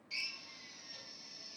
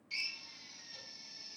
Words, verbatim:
(no speech)